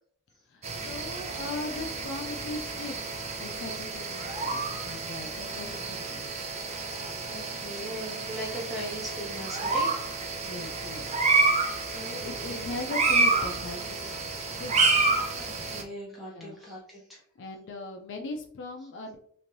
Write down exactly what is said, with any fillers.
So uh, just one rupees tip decided to yeah, definitely. Okay, like a Chinese famous, right? Yes, yes. It, it has a unique personality. Okay, got it, Yes, got it. and uh, many from uh,